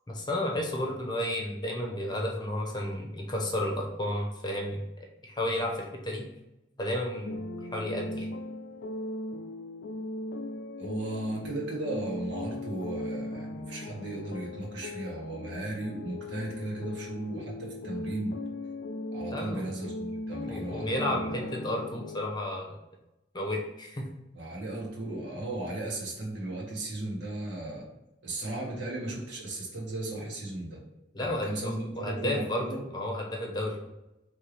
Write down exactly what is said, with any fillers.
بس انا بحسه برضه اللي هو ايه دايما بيبقى هدفه ان هو مثلا يكسر الارقام، فاهم؟ يحاول يلعب في الحته دي، فدايما بيحاول يأدي يعني. هو كده كده مهارته، يعني مفيش حد يقدر يتناقش فيها. هو مهاري ومجتهد كده كده في شغله، وحتى في التمرين على طول لا، بينزل صور التمرين، و- وعلى وبيلعب طول حته ار اتنين بصراحه، موتني. عليه ار2. اه وعليه اسيستات دلوقتي السيزون ده. الصراحه بيتهيألي ما شفتش اسيستات زي صلاح السيزون ده. لا، يعني كام وهد- سنه اللي فاتوا وهداف دول برضه، ما هو هداف الدوري.